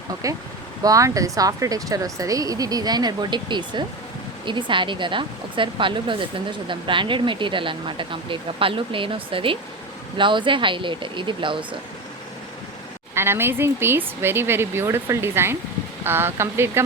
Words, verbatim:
Okay, బాగుంటుంది, soft texture వస్తుంది. ఇది డిజైనర్ బొటిక్ పీస్. ఇది శారీ కదా, ఒకసారి పళ్ళు బ్లౌజ్ ఎట్లుందో చూద్దాం. బ్రాండెడ్ మెటీరియల్ అనమాట కంప్లీట్గా. పళ్ళు ప్లెయిన్ వస్తుంది, బ్లౌజే హైలైట్. ఇది blouse. And amazing piece, very very beautiful design కంప్లీట్గా.